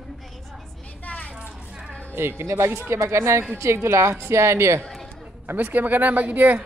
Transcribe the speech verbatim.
Eh, kena bagi sikit makanan kucing tu lah. Kesian dia. Ambil sikit makanan bagi dia.